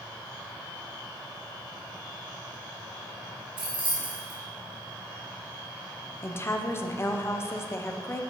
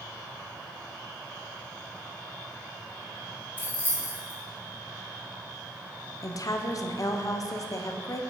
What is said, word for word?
In taverns and alehouses, they have great